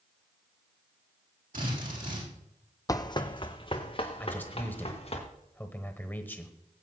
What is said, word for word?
I just used it, hoping I could reach you.